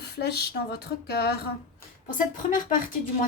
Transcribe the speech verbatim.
flèche dans votre cœur. Pour cette première partie du mois